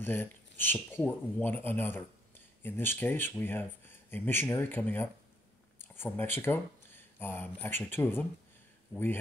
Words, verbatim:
that support one another. In this case, we have a missionary coming up from Mexico, um, actually two of them. We